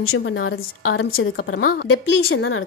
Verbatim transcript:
Consume பண்ண ஆரம்பிச்சதுக்கு அப்புறமா டெப்ளீஷன் தான் நடக்கும்.